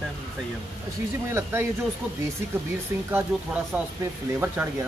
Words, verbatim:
सही है। आशीष जी मुझे लगता है ये जो उसको देसी कबीर सिंह का जो थोड़ा सा उस पर फ्लेवर चढ़ गया